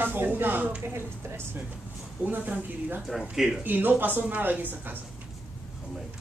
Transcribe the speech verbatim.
con una, lo que es el estrés. una tranquilidad. Tranquila. Y no pasó nada en esa casa. Amén.